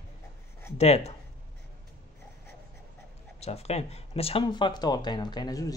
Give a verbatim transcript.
داتا. متفقين؟ حنا شحال من فاكتور لقينا؟ لقينا جوج